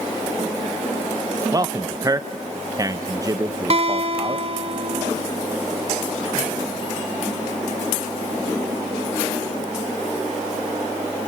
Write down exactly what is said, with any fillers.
Welcome to Perk, Carrington Gibbons with Paul College.